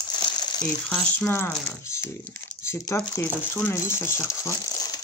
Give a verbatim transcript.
Et franchement, c'est top qu'il y ait le tournevis à chaque fois.